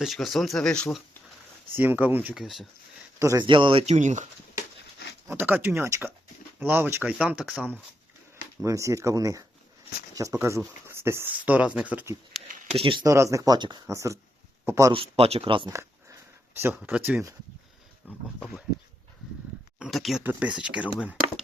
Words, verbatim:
Сонце вийшло. Сім кавунчики все. Тоже зробили тюнінг. Ось така тюнячка. Лавочка і там так само. Будемо сіяти кавуни. Зараз покажу. Десь сто різних сортів. Точніше сто різних пачок. А сорт... по пару пачок різних. Все, працюємо. Ось такі от підписочки робимо.